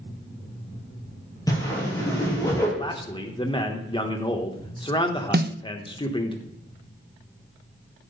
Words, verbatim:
Lastly, the men, young and old, surround the hut and, stooping